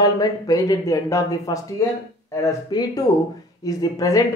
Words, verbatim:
installment paid at the end of the first year, whereas P two is the present